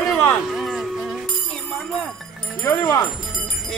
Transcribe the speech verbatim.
The only one. The only one.